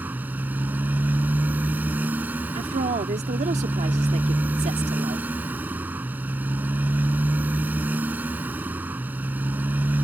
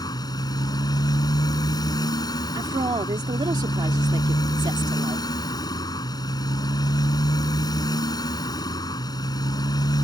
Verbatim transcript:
After all, it is the little surprises that give zest to life.